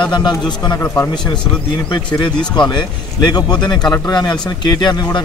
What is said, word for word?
దండాలు చూసుకొని అక్కడ పర్మిషన్ ఇస్తారు. దీనిపై చర్య తీసుకోవాలి. లేకపోతే నేను కలెక్టర్ గారిని కలిసిన కేటీఆర్ని కూడా